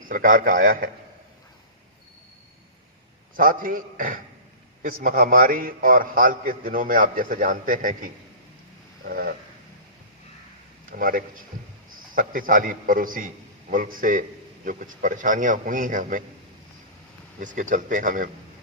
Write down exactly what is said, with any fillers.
सरकार का आया है। साथ ही इस महामारी और हाल के दिनों में आप जैसे जानते हैं कि आ, हमारे कुछ शक्तिशाली पड़ोसी मुल्क से जो कुछ परेशानियां हुई हैं हमें, जिसके चलते हमें